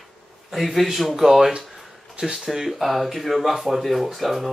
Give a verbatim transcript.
a visual guide just to uh, give you a rough idea of what's going on.